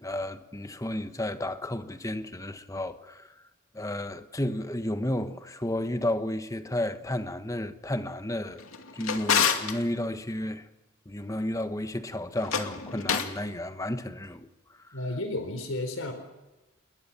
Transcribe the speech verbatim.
呃，你说你在打客服的兼职的时候，呃，这个有没有说遇到过一些太太难的太难的，就有有没有遇到一些有没有遇到过一些挑战或者困难难以完成的任务？呃，也有一些像